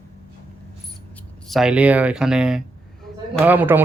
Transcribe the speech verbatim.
চাইলে এখানে মোটামুটি